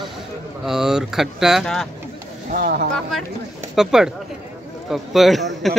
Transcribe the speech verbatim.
और खट्टा पपड़ पपड़ पपड़